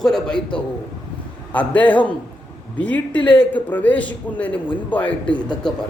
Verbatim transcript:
ബൈതഹു അദ്ദേഹം വീട്ടിലേക്ക് പ്രവേശിക്കുന്നതിന് മുൻപായിട്ട് ഇതൊക്കെ പറയും.